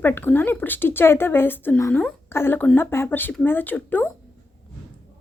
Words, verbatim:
పెట్టుకున్నాను. ఇప్పుడు స్టిచ్ అయితే వేస్తున్నాను కదలకుండా పేపర్ షిప్ మీద చుట్టూ.